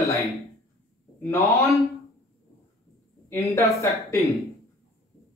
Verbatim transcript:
line, non intersecting